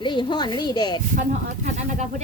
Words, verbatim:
ลี่ห้อนลี่แดดคันคันอันนั้นก็